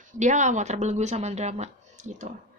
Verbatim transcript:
dia nggak mau terbelenggu sama drama gitu.